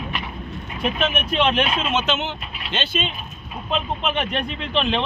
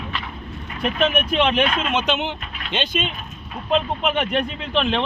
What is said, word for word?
చెత్తను తెచ్చి వాళ్ళు వేస్తారు మొత్తము వేసి కుప్పలు కుప్పలుగా జేసీబీలతో